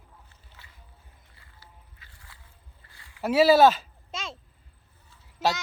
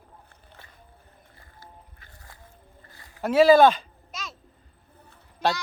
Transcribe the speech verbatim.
Ang yan, Lela.